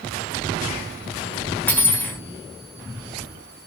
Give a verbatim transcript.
(no speech)